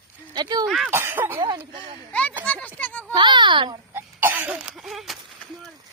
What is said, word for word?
একটু এ তোমার দশ টাকা কর